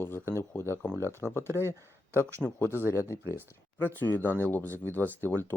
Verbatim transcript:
лобзика не входить акумуляторна батарея, також не входить зарядний пристрій. Працює даний лобзик від двадцятивольтового